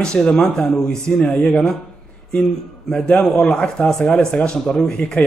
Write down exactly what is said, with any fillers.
sheeda maanta aan ogeysiinay ayagana in maadaama oo lacagta sagaal iyo sagaashan dollar wixii ka